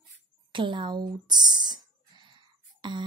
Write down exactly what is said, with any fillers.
clouds